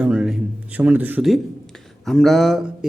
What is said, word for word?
রহিম। সম্মানিত সুধী, আমরা